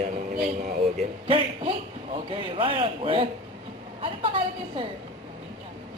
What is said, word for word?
Yung may mga audience. Okay. Okay, Ryan. Well, ano pangalan niyo, sir?